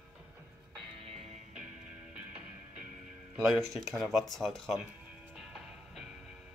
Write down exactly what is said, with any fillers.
Leider steht keine Wattzahl dran.